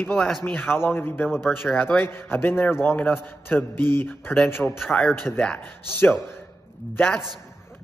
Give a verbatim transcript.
People ask me, how long have you been with Berkshire Hathaway? I've been there long enough to be Prudential prior to that. So that's